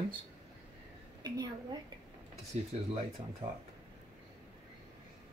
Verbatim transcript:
And now what? To see if there's lights on top.